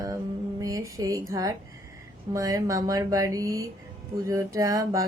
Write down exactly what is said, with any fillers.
মেয়ে সেই ঘাট মায়ের মামার বাড়ি পুজোটা